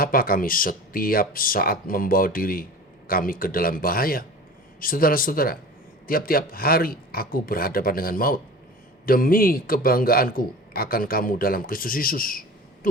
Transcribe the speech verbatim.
apa kami setiap saat membawa diri kami ke dalam bahaya? Saudara-saudara, tiap-tiap hari aku berhadapan dengan maut. Demi kebanggaanku akan kamu dalam Kristus Yesus.